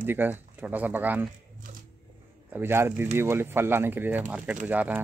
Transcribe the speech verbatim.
दीदी का छोटा सा बगान। अभी जा रहे दीदी बोले फल लाने के लिए मार्केट में जा रहे हैं।